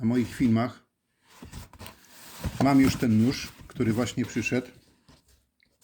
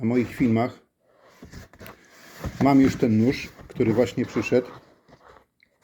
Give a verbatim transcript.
na moich filmach. Mam już ten nóż, który właśnie przyszedł.